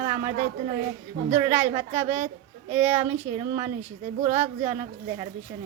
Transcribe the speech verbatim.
আমার দায়িত্ব নয়, দুটো ডাল ভাত খাবে, আমি সেরকম মানুষ বুড়ো একজন দেখার বিষয় নেই।